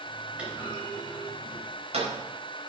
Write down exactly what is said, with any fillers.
(no speech)